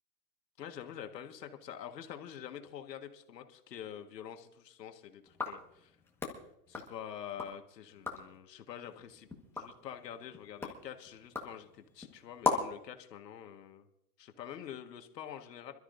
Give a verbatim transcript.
Ouais, j'avoue, j'avais pas vu ça comme ça. Après, je t'avoue, j'ai jamais trop regardé parce que moi, tout ce qui est euh, violence et tout, justement, c'est des trucs. euh, c'est pas. Tu sais, je, je, je sais pas, j'apprécie juste pas regarder. Je regardais le catch juste quand j'étais petit, tu vois, mais même le catch maintenant. euh, je sais pas, même le, le sport en général.